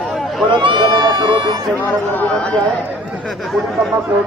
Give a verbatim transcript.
परत विनंती आहे.